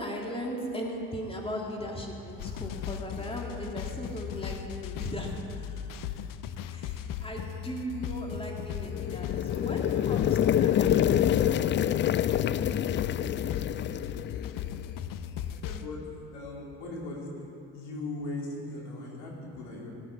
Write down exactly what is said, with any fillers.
I learned anything about leadership in school because as I am a person who don't like being a leader. I do not like being a leader. So when it comes to But um, what it was, you were sitting down and you had people that you